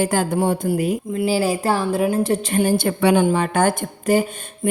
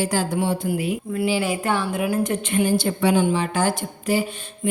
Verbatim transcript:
అయితే అర్థమవుతుంది. నేనైతే ఆంధ్ర నుంచి వచ్చానని చెప్పాను అనమాట. చెప్తే